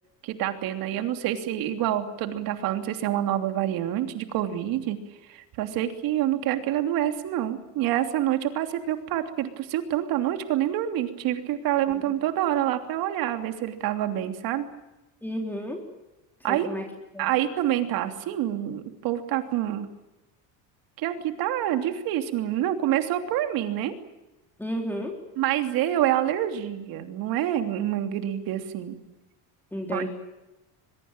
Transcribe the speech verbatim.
que tá tendo aí. Eu não sei se, igual todo mundo tá falando, não sei se é uma nova variante de Covid. Só sei que eu não quero que ele adoece, não. E essa noite eu passei preocupada, porque ele tossiu tanto à noite que eu nem dormi. Tive que ficar levantando toda hora lá pra olhar, ver se ele tava bem, sabe? Uhum. Sei como é Aí, que é. aí também tá assim, o povo tá com. Que aqui tá difícil, menino. Não, começou por mim, né? Uhum. Mas eu é alergia, não é uma gripe assim. Entendi.